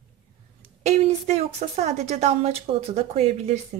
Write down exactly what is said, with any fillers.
Evinizde yoksa sadece damla çikolata da koyabilirsiniz.